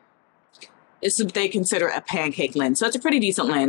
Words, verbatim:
It's what they consider a pancake lens. So it's a pretty decent lens.